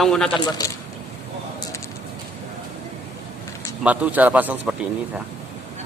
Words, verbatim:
Menggunakan batu. Batu cara pasang seperti ini ya.